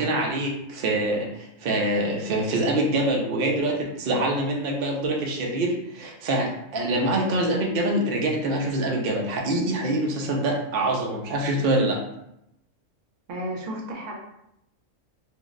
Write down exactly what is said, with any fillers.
هنا عليك في في في, في ذئاب الجبل، وجاي دلوقتي تزعلني منك بقى بدورك الشرير. فلما قعدت اتكلم ذئاب الجبل رجعت بقى اشوف ذئاب الجبل. حقيقي حقيقي المسلسل ده عظمه، مش عارف شفته ولا لا. آه شفت حلقة.